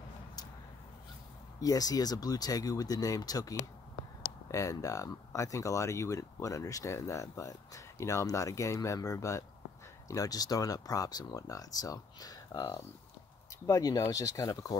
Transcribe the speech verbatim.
Yes, he is a blue tegu with the name Tookie, and um, I think a lot of you would, would understand that, but, you know, I'm not a gang member, but, you know, just throwing up props and whatnot, so, um, but, you know, it's just kind of a cool